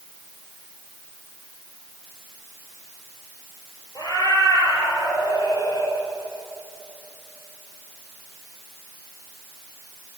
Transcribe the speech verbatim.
(no speech)